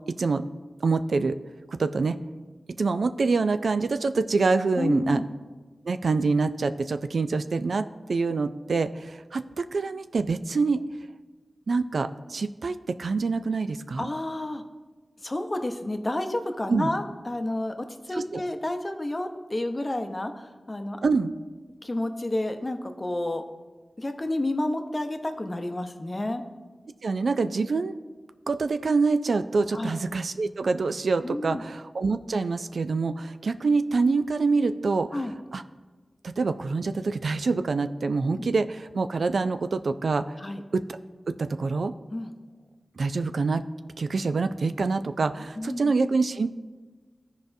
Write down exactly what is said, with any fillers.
いつも思ってることとね、いつも思ってるような感じとちょっと違う風な、ね、感じになっちゃってちょっと緊張してるなっていうのって傍から見て別になんか失敗って感じなくないですか？ああ、そうですね、大丈夫かうん。な、あの、落ち着いそうそう。て大丈夫よっていうぐらいな、あの、うん。気持ちで、なんかこう、逆に見守ってあげたくなりますね。ですよね。なんか自分事で考えちゃうと、ちょっとはい。恥ずかしいとかどうしようとか思っちゃいますけれども、逆に他人から見ると、はい。あ、例えば転んじゃった時大丈夫かなって、もう本気でもう体のこととか、はい。打った打ったところ、うん。大丈夫かな、救急車呼ばなくていいかなとか、そっちのうん。逆に心